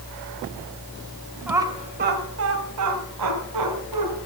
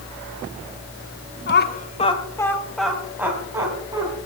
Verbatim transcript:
(no speech)